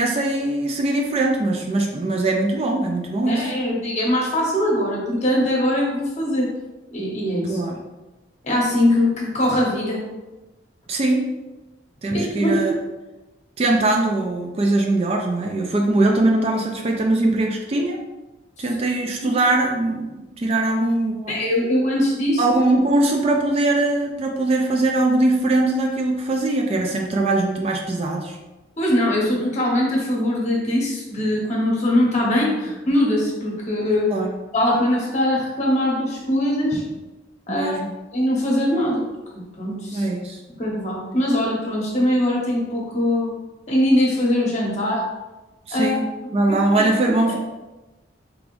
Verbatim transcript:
pensem em seguir em frente, mas, mas, mas é muito bom, é muito bom isso. É, eu digo, é mais fácil agora, portanto agora eu vou fazer. E, e é isso. Claro. É assim que, que corre a vida. Sim, temos que ir a, tentando coisas melhores, não é? Eu foi como eu, também não estava satisfeita nos empregos que tinha, tentei estudar, tirar algum, é, eu, eu antes disso, algum curso para poder, para poder fazer algo diferente daquilo que fazia, que era sempre trabalhos muito mais pesados. Pois não, eu sou totalmente a favor de, disso, de quando uma pessoa não está bem, muda-se, porque claro, vale a pena ficar a reclamar das coisas ah, e não fazer nada, porque pronto, isso é isso. Mas olha, pronto, também agora tenho pouco, tenho ainda de fazer o jantar. Sim, ah, vai lá, olha, foi bom.